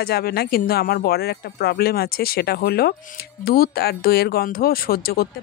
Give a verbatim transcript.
যাবে না, কিন্তু আমার বরের একটা প্রবলেম আছে, সেটা হলো দুধ আর দইয়ের গন্ধ সহ্য করতে